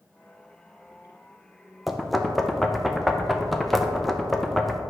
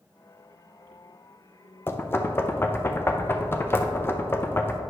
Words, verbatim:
(no speech)